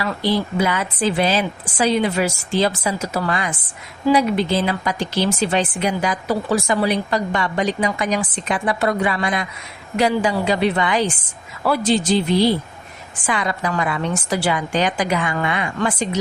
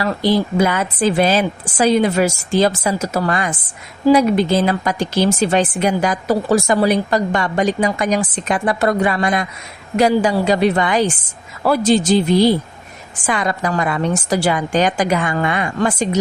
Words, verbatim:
Ang Inkblatt's event sa University of Santo Tomas. Nagbigay ng patikim si Vice Ganda tungkol sa muling pagbabalik ng kanyang sikat na programa na Gandang Gabi Vice o G G V sa harap ng maraming estudyante at tagahanga. Masigla